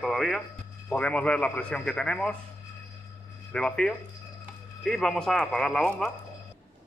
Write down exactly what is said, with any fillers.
todavía. Podemos ver la presión que tenemos de vacío y vamos a apagar la bomba.